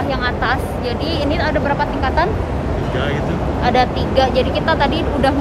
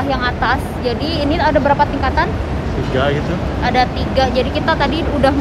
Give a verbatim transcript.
yang atas. Jadi ini ada berapa tingkatan? Tiga gitu. Ada tiga. Jadi kita tadi udah